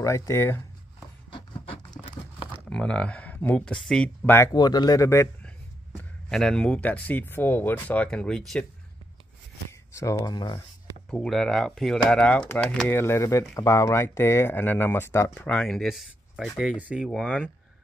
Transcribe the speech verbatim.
right there. I'm gonna move the seat backward a little bit and then move that seat forward so I can reach it. So I'm gonna pull that out, peel that out right here a little bit, about right there, and then I'm gonna start prying this right there. You see, one,